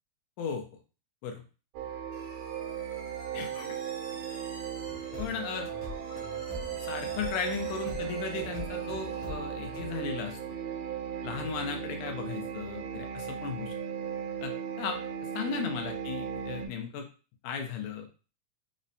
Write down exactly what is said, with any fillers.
हो, हो. बरोबर. पण अ, सारखं ड्रायव्हिंग करून कधी-कधी त्यांचा तो अ, हे झालेला असतो. लहान वाहनाकडे काय बघायचं वगैरे असं पण होऊ शकतं. अ, हां, सांगा ना मला की अ, नेमकं काय झालं?